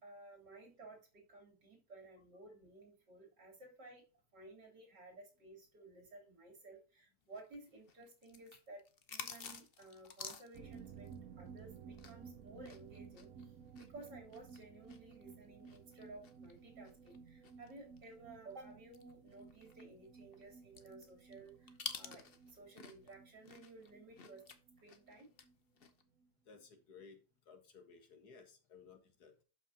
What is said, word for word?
Uh, my thoughts become deeper and more meaningful as if I finally had a space to listen myself. What is interesting is that even uh, conversations with others becomes more engaging because I was genuinely listening instead of multitasking. Have you ever have you noticed any changes in uh, social uh, social interaction when you limit your screen time? That's a great observation. Yes, I've noticed that.